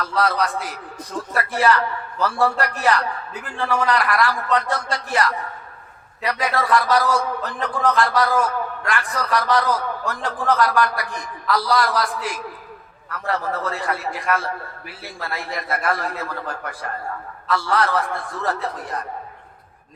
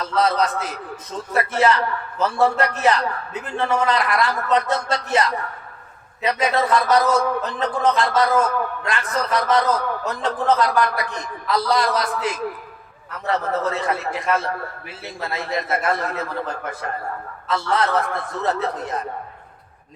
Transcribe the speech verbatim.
আল্লাহর ওয়াস্তে সুদ তাকিয়া, বন্ধন তাকিয়া, বিভিন্ন নমুনার হারাম উপার্জন তাকিয়া, ট্যাবলেটের কারবার হোক, অন্য কোনো কারবার হোক, ড্রাগসের কারবার হোক, অন্য কোনো কারবার থাকি আল্লাহর ওয়াস্তে আমরা মনে করি খালি টেকাল বিল্ডিং বানাইলে জায়গা লইলে মনে হয় পয়সা। আল্লাহর ওয়াস্তে জোরাতে হইয়া